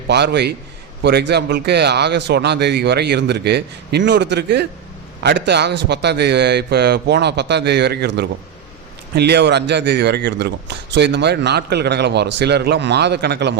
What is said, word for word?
பார்வை ஃபார் எக்ஸாம்பிளுக்கு ஆகஸ்ட் ஒன்றாம் தேதிக்கு வரை இருந்திருக்கு, இன்னொருத்தருக்கு அடுத்து ஆகஸ்ட் பத்தாம் தேதி இப்போ போன பத்தாம் தேதி வரைக்கும் இருந்திருக்கும் இல்லையா, ஒரு அஞ்சாம் தேதி வரைக்கும் இருந்திருக்கும். ஸோ இந்த மாதிரி நாட்கள் கணக்கில் மாறும், சிலருக்குலாம் மாத கணக்கில் மாறும்.